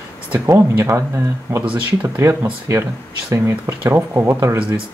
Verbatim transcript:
Стекло минеральное, водозащита три атмосферы, часы имеют маркировку Water Resist.